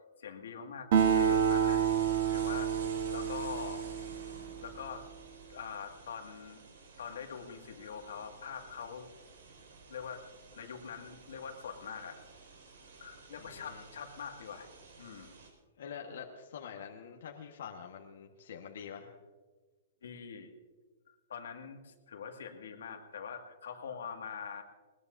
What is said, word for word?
เสียงดีมากๆแต่ว่าแล้วก็แล้วก็ตอนตอนได้ดูมิวสิกวิดีโอเขาภาพเขาเรียกว่าในยุคนั้นเรียกว่าสดมากอะเรียกว่าชัดชัดมากดีกว่าอืมแล้วแล้วสมัยนั้นถ้าพี่ฟังอ่ะมันเสียงมันดีมั้ยดีตอนนั้นถือว่าเสียงดีมากแต่ว่าเขาคงเอามา